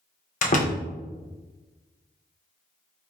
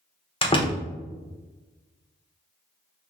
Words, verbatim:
(no speech)